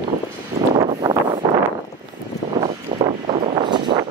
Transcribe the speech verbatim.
(no speech)